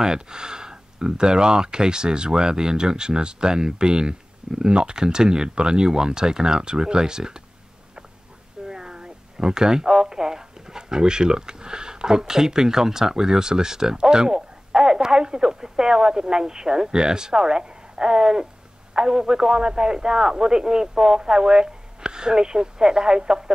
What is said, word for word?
There are cases where the injunction has then been not continued, but a new one taken out to replace it. Right. Okay? Okay. I wish you luck. But okay. Keep in contact with your solicitor. Oh, Don't... Uh, the house is up for sale, I did mention. Yes. Sorry. Um, how would we go on about that? Would it need both our permission to take the house off the